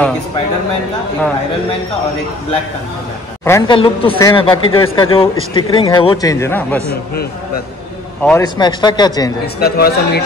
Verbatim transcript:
एक स्पाइडरमैन का, एक आयरन मैन का और एक ब्लैक पैंथर का। फ्रंट का लुक तो सेम है, बाकी जो इसका जो स्टिकरिंग है वो चेंज है ना बस। बस और इसमें एक्स्ट्रा क्या चेंज है? इसका थोड़ा सा